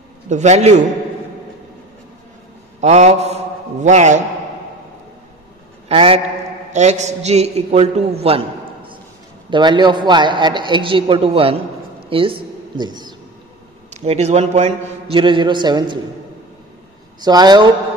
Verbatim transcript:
the value of y at xg equal to one. The value of y at xg equal to one is this. It is one point zero zero seven three. So I hope